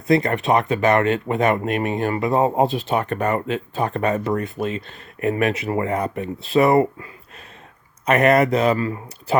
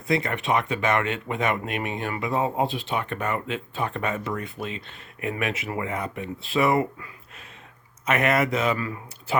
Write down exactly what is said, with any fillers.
I think I've talked about it without naming him, but I'll, I'll just talk about it, talk about it briefly and mention what happened. So I had um,